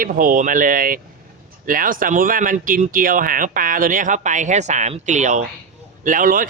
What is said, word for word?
โผล่มาเลยแล้วสมมุติว่ามันกินเกลียวหางปลาตัวนี้เข้าไปแค่สามเกลียวแล้วรถ